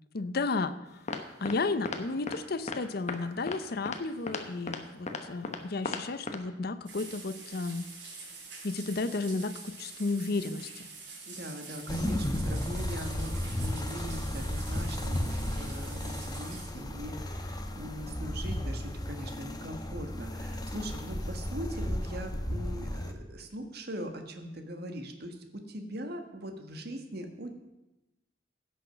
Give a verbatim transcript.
Да, а я ино ну, не то, что я всегда делаю, иногда я сравниваю, и вот, э, я ощущаю, что вот, да, какой-то вот, э, ведь это дает даже иногда какое-то чувство неуверенности. Да, да, конечно, сравнение, оно м, однозначно может э, снижить, даже это, конечно, некомфортно. Слушай, ну, по сути, вот я м, э, слушаю, о чем ты говоришь. То есть у тебя вот в жизни, у